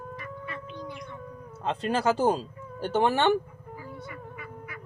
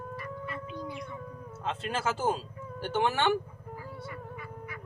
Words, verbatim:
আফরিনা খাতুন। আফরিনা খাতুন, তোমার নাম?